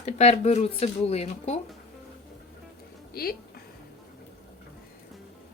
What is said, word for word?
Тепер беру цибулинку і